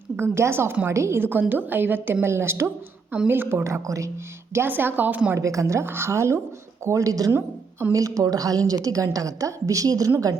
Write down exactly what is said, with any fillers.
Gas off ಮಾಡಿ ಇದಕ್ಕೊಂದು ಐವತ್ತು ಎಮ್ ಎಲ್ನಷ್ಟು ಮಿಲ್ಕ್ ಪೌಡ್ರ್ ಹಾಕೋರಿ. ಗ್ಯಾಸ್ ಯಾಕೆ ಆಫ್ ಮಾಡ್ಬೇಕಂದ್ರೆ ಹಾಲು ಕೋಲ್ಡ್ ಇದ್ರೂ ಮಿಲ್ಕ್ ಪೌಡ್ರ್ ಹಾಲಿನ ಜೊತೆ ಗಂಟಾಗುತ್ತೆ, ಬಿಸಿ ಇದ್ರೂ ಗಂಟು